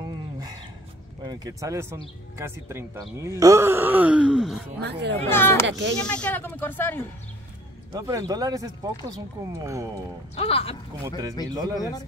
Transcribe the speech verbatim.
Bueno, en quetzales son casi treinta mil. Más que la operación de aquella. Yo me quedo con mi corsario. No, pero en dólares es poco, son como, como tres mil dólares.